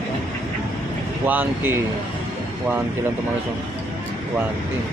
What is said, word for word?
one K. one K lang ito mga guys. one K.